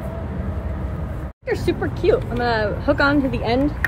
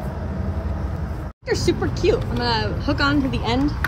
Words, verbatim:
They're super cute. I'm gonna hook on to the end